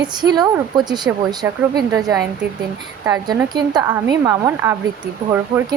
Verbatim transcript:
ছিল পঁচিশে বৈশাখ রবীন্দ্র জয়ন্তীর দিন, তার জন্য কিন্তু আমি মামন আবৃত্তি ভোর ভোর